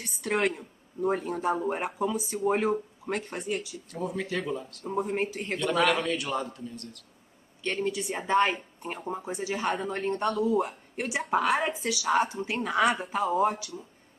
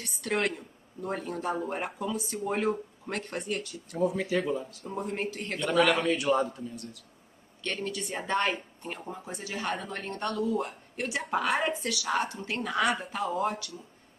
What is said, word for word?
estranho no olhinho da Lu. Era como se o olho... Como é que fazia, tipo? É um movimento irregular. Assim. Um movimento irregular. E ela me olhava meio de lado também, às vezes. E ele me dizia, Dai, tem alguma coisa de errada no olhinho da Lua. E eu dizia, para de ser chato, não tem nada, tá ótimo.